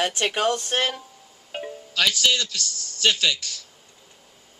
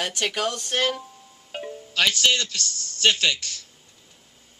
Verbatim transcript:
Atlantic Ocean? I'd say the Pacific.